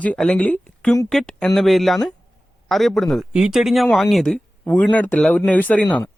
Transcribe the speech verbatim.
അല്ലെങ്കിൽ ക്യുംകെറ്റ് എന്ന പേരിലാണ് അറിയപ്പെടുന്നത്. ഈ ചെടി ഞാൻ വാങ്ങിയത് വീടിനടുത്തുള്ള ഒരു നഴ്സറിയിൽ നിന്നാണ്.